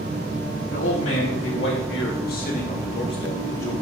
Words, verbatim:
An old man with a white beard was sitting on the doorstep.